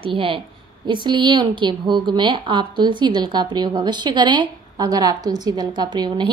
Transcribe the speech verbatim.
है, इसलिए उनके भोग में आप तुलसी दल का प्रयोग अवश्य करें। अगर आप तुलसी दल का प्रयोग नहीं